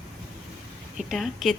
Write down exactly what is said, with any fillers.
এটা কে